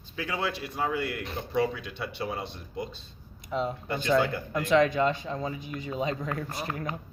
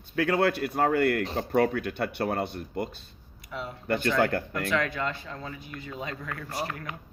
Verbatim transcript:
Speaking of which, it's not really appropriate to touch someone else's books. Oh, That's I'm just sorry. like a thing. I'm sorry, Josh. I wanted to use your library. I'm just kidding now.